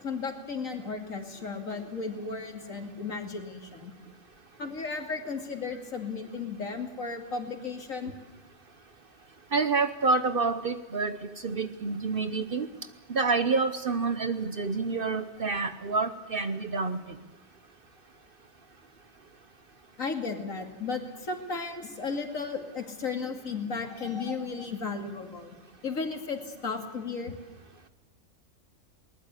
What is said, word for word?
conducting an orchestra, but with words and imagination. Have you ever considered submitting them for publication? I have thought about it, but it's a bit intimidating. The idea of someone else judging your ca- work can be daunting. I get that, but sometimes a little external feedback can be really valuable, even if it's tough to hear.